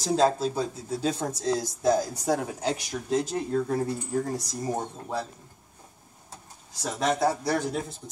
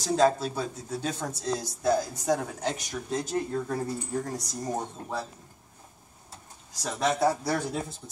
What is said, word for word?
syndactylly, but the, the difference is that instead of an extra digit, you're going to be you're going to see more of the webbing. So that that there's a difference between